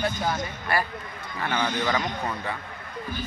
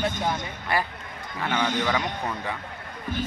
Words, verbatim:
cyane eh mwana wawe baramukunda